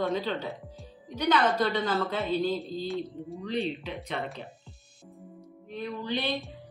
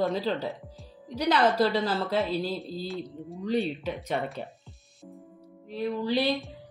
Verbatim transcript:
തന്നിട്ടുണ്ട്. ഇതിനകത്തോട്ട് നമുക്ക് ഇനി ഈ ഉള്ളി ഇട്ട് ചതയ്ക്കാം. ഈ ഉള്ളി